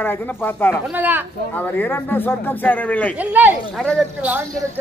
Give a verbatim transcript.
பார்த்தாராம். அவர் இறந்த சொர்க்கம் சேரவில்லை, நரகத்தில் ஆழ்ந்திருக்க